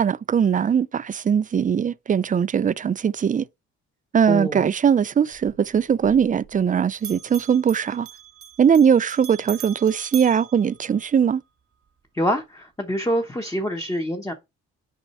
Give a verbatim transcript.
大脑更难把新记忆变成这个长期记忆。嗯，改哦，善了休息和情绪管理，就能让学习轻松不少。哎，那你有试过调整作息呀，或你的情绪吗？有啊。那比如说复习或者是演讲